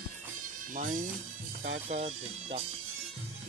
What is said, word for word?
Mine Kaka the duck.